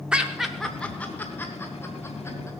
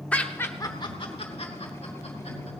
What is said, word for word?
(no speech)